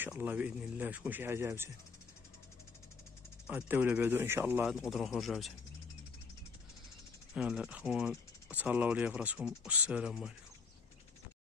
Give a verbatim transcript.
ان شاء الله باذن الله تكون شي حاجه عاوتاني. الدوله بعدو ان شاء الله نقدروا نخرجوا عاوتاني. يلا الاخوان تهلاو ليا فراسكم والسلام عليكم.